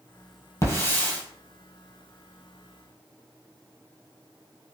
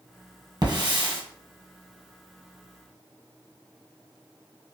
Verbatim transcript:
(no speech)